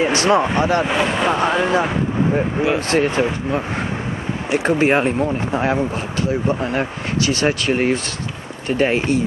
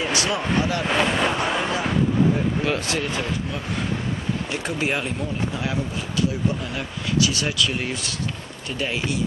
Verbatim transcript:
It's not, I don't, I don't know. We won't see her till tomorrow. It could be early morning, I haven't got a clue, but I know she said she leaves today evening.